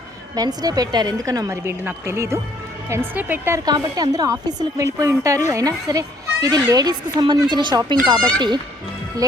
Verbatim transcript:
Wednesday పెట్టారు, ఎందుకనో మరి వీళ్ళు నాకు తెలీదు. వెన్స్డే పెట్టారు కాబట్టి అందరూ ఆఫీసులకు వెళ్ళిపోయి ఉంటారు. అయినా సరే ఇది లేడీస్కి సంబంధించిన షాపింగ్ కాబట్టి